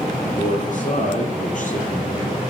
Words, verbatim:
lower facade, which